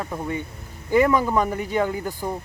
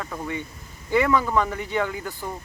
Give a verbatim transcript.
ਘੱਟ ਹੋਵੇ। ਇਹ ਮੰਗ ਮੰਨ ਲਈ ਜੀ, ਅਗਲੀ ਦੱਸੋ।